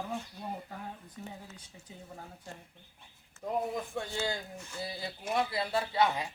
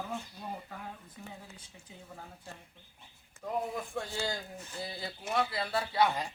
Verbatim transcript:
कुआं होता है, उसी में अगर स्ट्रक्चर ये बनाना चाहे तो तो ये ये कुआं के अंदर क्या है?